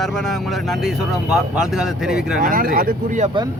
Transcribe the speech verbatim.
சார்பாக நான் உங்களை நன்றி சொல்கிறோம், வாழ்த்துக்களை தெரிவிக்கிறேன். நன்றி. அதுக்குரியப்பன்